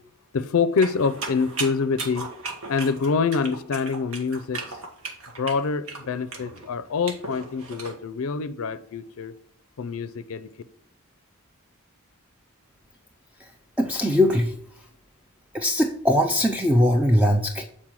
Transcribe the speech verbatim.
The focus of inclusivity and the growing understanding of music's broader benefits are all pointing towards a really bright future for music education. Absolutely. It's a constantly evolving landscape.